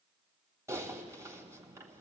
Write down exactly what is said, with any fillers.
(no speech)